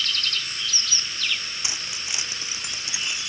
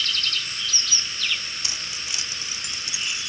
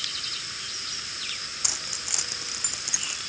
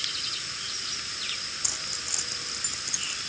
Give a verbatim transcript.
(no speech)